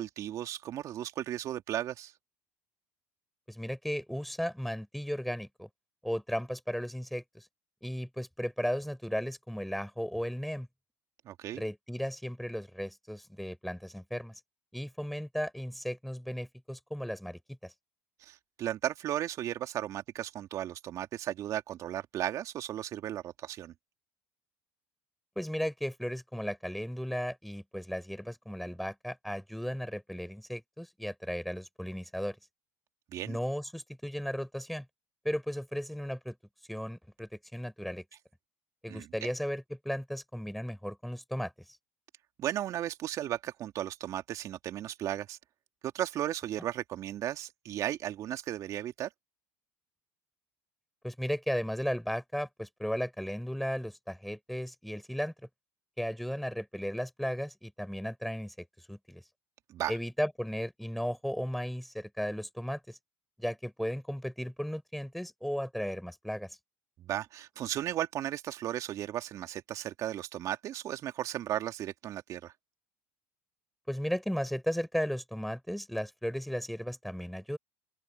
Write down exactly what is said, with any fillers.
Cultivos, ¿cómo reduzco el riesgo de plagas? Pues mira que usa mantillo orgánico o trampas para los insectos y pues preparados naturales como el ajo o el neem. Ok. Retira siempre los restos de plantas enfermas y fomenta insectos benéficos como las mariquitas. ¿Plantar flores o hierbas aromáticas junto a los tomates ayuda a controlar plagas o solo sirve la rotación? Pues mira que flores como la caléndula y pues las hierbas como la albahaca ayudan a repeler insectos y atraer a los polinizadores. Bien. No sustituyen la rotación, pero pues ofrecen una protección, protección natural extra. ¿Te Mm, eh, gustaría saber qué plantas combinan mejor con los tomates? Bueno, una vez puse albahaca junto a los tomates y noté menos plagas. ¿Qué otras flores o ¿No? hierbas recomiendas? ¿Y hay algunas que debería evitar? Pues mira que además de la albahaca, pues prueba la caléndula, los tajetes y el cilantro, que ayudan a repeler las plagas y también atraen insectos útiles. Va. Evita poner hinojo o maíz cerca de los tomates, ya que pueden competir por nutrientes o atraer más plagas. Va. ¿Funciona igual poner estas flores o hierbas en macetas cerca de los tomates o es mejor sembrarlas directo en la tierra? Pues mira que en macetas cerca de los tomates, las flores y las hierbas también ayudan.